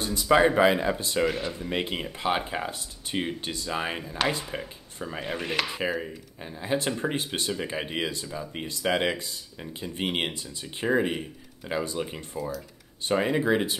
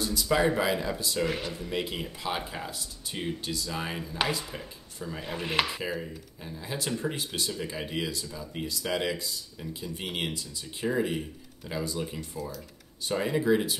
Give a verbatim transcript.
I was inspired by an episode of the Making It podcast to design an ice pick for my everyday carry, and I had some pretty specific ideas about the aesthetics and convenience and security that I was looking for. So I integrated some